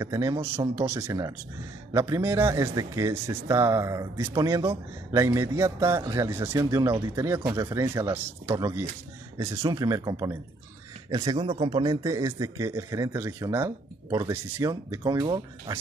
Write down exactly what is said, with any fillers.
que tenemos son dos escenarios. La primera es de que se está disponiendo la inmediata realización de una auditoría con referencia a las tornoguías. Ese es un primer componente. El segundo componente es de que el gerente regional, por decisión de Conmebol,